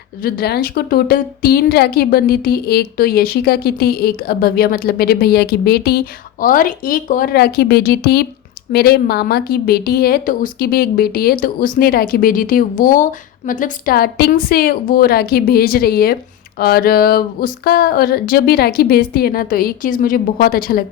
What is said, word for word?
रुद्रांश को टोटल तीन राखी बंधी थी, एक तो यशिका की थी, एक अभव्या मतलब मेरे भैया की बेटी, और एक और राखी भेजी थी मेरे मामा की बेटी है तो उसकी भी एक बेटी है तो उसने राखी भेजी थी। वो मतलब स्टार्टिंग से वो राखी भेज रही है और उसका और जब भी राखी भेजती है ना तो एक चीज़ मुझे बहुत अच्छा लगता है